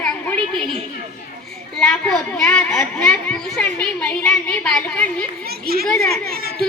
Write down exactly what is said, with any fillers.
रांगोळी केली. लाखो ज्ञात अज्ञात पुरुषांनी, महिलांनी, बालकांनी इंग्रज